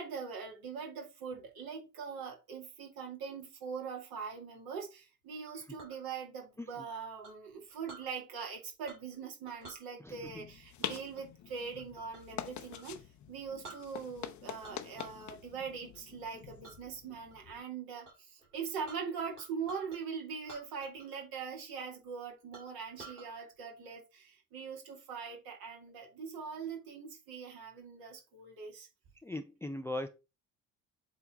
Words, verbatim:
the divide the food, like uh, if we contain four or five members, we used to divide the um, food like uh, expert businessmen, like they deal with trading and everything, no? We used to uh, uh, divide it like a businessman, and uh, if someone got more, we will be fighting that uh, she has got more and she has got less. We used to fight, and this all the things we have in the school days. In invoice